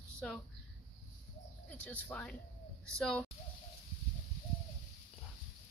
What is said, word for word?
so it's just fine. So